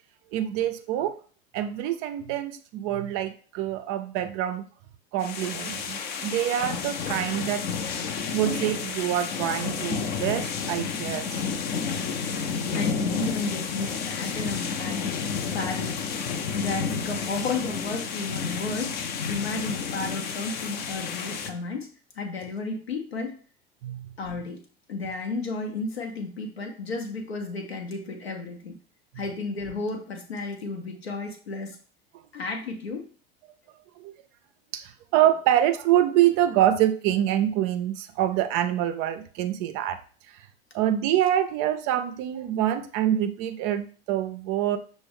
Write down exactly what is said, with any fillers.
If they spoke every sentence word like uh, a background complement, they are the kind that would say you are trying to best, I guess. And even if we sat in a pa- palace that become all the work in one word, demanding power, counting or repeat commands, are delivering people already. They enjoy insulting people just because they can repeat everything. I think their whole personality would be choice plus attitude. Uh, parrots would be the gossip king and queens of the animal world. Can see that. Uh, they had heard something once and repeat it the word